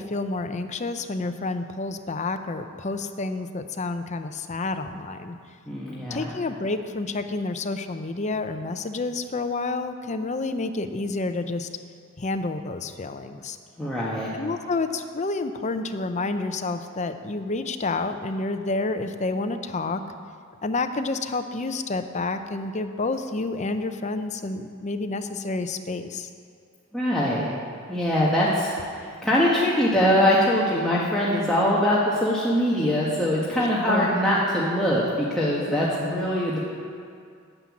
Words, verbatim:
feel more anxious when your friend pulls back or posts things that sound kind of sad online. Mm, yeah. Taking a break from checking their social media or messages for a while can really make it easier to just handle those feelings. And Right. also, it's really important to remind yourself that you reached out and you're there if they want to talk. And that can just help you step back and give both you and your friends some maybe necessary space. Right. Yeah, that's kind of tricky though. I told you my friend is all about the social media, so it's kind of hard not to look because that's really the